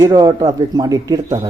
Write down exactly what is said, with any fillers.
Zero traffic ಮಾಡಿ ಇಟ್ಟಿರ್ತಾರೆ.